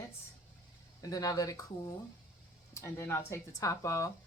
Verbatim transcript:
minutes, and then I'll let it cool, and then I'll take the top off